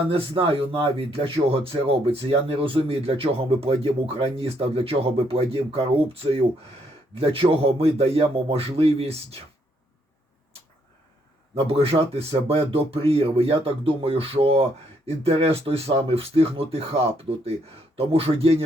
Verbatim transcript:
Я не знаю навіть, для чого це робиться. Я не розумію, для чого ми плодимо україністів, для чого ми плодимо корупцію, для чого ми даємо можливість наближати себе до прірви. Я так думаю, що інтерес той самий – встигнути хапнути. Тому що